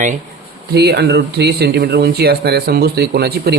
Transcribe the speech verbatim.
three under route three centimetre उंची असणाऱ्या समभुज त्रिकोणाची परिमिती